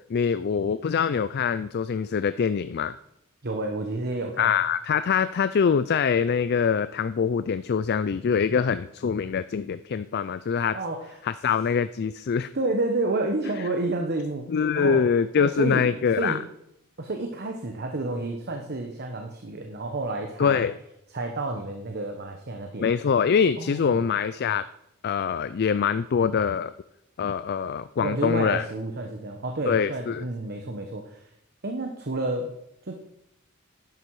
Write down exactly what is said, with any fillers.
你我我不知道你有看周星驰的电影吗？有诶、欸，我其实也有看啊。他他他就在那个唐伯虎点秋香里就有一个很出名的经典片段嘛，就是他、哦、他烧那个鸡翅。对对对，我有印象，我有印象这一幕。是、哦，就是那一个啦。所以一开始它这个东西算是香港起源，然后后来才对才到你们那个马来西亚那边。没错，因为其实我们马来西亚、哦、呃也蛮多的呃呃广东人。食物算是这样哦，对，对是，嗯，没错没错。哎，那除了就